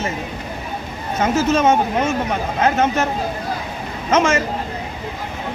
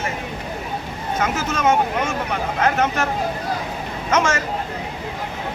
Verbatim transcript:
सांगतो तुला बाबा बाहेर थांब तर थांब बाहेर